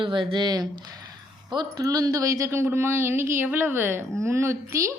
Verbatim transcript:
அறுபது. இப்போது துளுந்து வைத்திருக்கும் குடும்பங்கள் எண்ணிக்கை எவ்வளவு? முந்நூற்றி